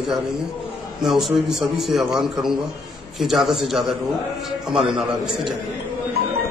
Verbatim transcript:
जा रही है। मैं उसमें भी सभी से आह्वान करूंगा कि ज्यादा से ज्यादा लोग हमारे नालागढ़ से जाएं।